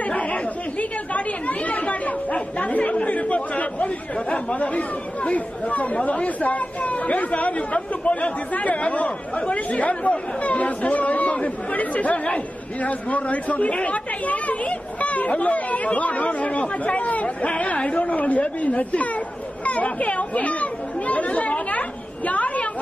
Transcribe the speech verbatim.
Legal guardian, legal guardian. That's it. That's our mother. Please, that's our mother. Please, sir. Yes, sir. You come to police. This is the airport. Police station. He has no rights on him. Police station. He has no rights on him. He's not a A B. No, no, no, no. I don't know. A B, nothing. Okay, okay.